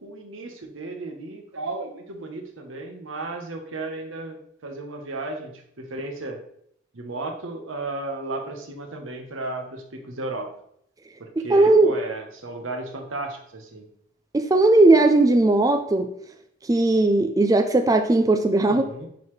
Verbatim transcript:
O início dele ali, tal, é muito bonito também, mas eu quero ainda fazer uma viagem, de preferência de moto, uh, lá para cima também, para os picos da Europa. Porque falando... pô, é, são lugares fantásticos, assim. E falando em viagem de moto, que já que você está aqui em Portugal, uhum.